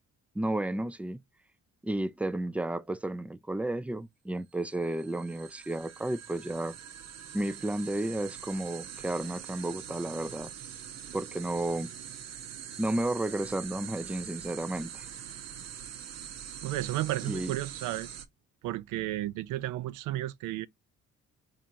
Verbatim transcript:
Noveno, sí. Y term- ya pues terminé el colegio y empecé la universidad acá y pues ya mi plan de vida es como quedarme acá en Bogotá, la verdad, porque no, no me voy regresando a Medellín, sinceramente. Uf, eso me parece muy Y curioso, ¿sabes? Porque de hecho yo tengo muchos amigos que viven